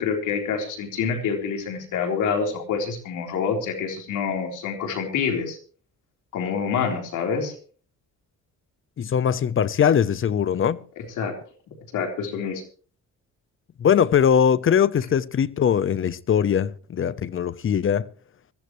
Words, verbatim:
Creo que hay casos en China que utilizan este, abogados o jueces como robots, ya que esos no son corrompibles, como un humano, ¿sabes? Y son más imparciales de seguro, ¿no? Exacto, exacto, eso mismo. Bueno, pero creo que está escrito en la historia de la tecnología